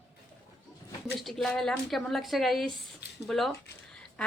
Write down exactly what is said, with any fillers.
Lipstick লাগাইলাম, কেমন লাগছে guys বলো।